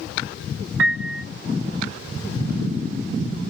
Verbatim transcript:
(no speech)